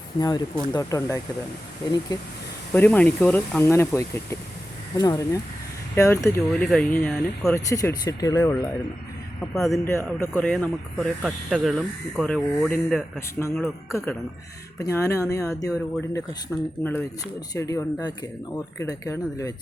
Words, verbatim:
ഞാൻ ഒരു പൂന്തോട്ടം ഉണ്ടാക്കിയതാണ്. എനിക്ക് ഒരു മണിക്കൂർ അങ്ങനെ പോയി കിട്ടി. എന്ന് പറഞ്ഞാൽ രാവിലത്തെ ജോലി കഴിഞ്ഞ് ഞാൻ കുറച്ച് ചെടിച്ചട്ടികളേ ഉള്ളായിരുന്നു. അപ്പോൾ അതിൻ്റെ അവിടെ കുറേ നമുക്ക് കുറേ കട്ടകളും കുറേ ഓടിൻ്റെ കഷ്ണങ്ങളും ഒക്കെ കിടന്നു. അപ്പോൾ ഞാനാണെങ്കിൽ ആദ്യം ഒരു ഓടിൻ്റെ കഷ്ണങ്ങൾ വെച്ച് ഒരു ചെടി ഉണ്ടാക്കിയായിരുന്നു. ഓർക്കിഡൊക്കെയാണ് അതിൽ വെച്ചത്.